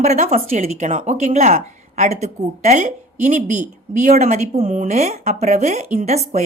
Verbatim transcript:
நம்பரை தான் ஃபர்ஸ்ட் எழுதிக்கணும். ஓகேங்களா? அடுத்து கூட்டல், இனி பி, பியோட மதிப்பு மூணு, அப்புறம் இந்த ஸ்கொயர்.